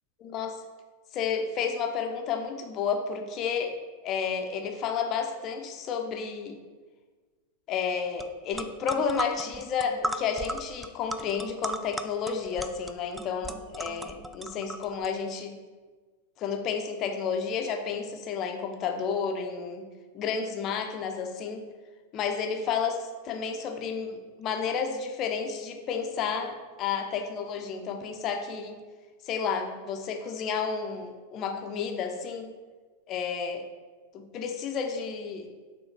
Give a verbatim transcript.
Nossa, você fez uma pergunta muito boa, porque é, ele fala bastante sobre. É, ele problematiza o que a gente compreende como tecnologia, assim, né? Então, é, no senso comum, a gente, quando pensa em tecnologia, já pensa, sei lá, em computador, em grandes máquinas, assim. Mas ele fala s- também sobre maneiras diferentes de pensar a tecnologia. Então, pensar que, sei lá, você cozinhar um- uma comida, assim, é, precisa de